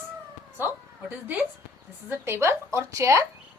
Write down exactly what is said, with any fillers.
So what is this? This is a table or chair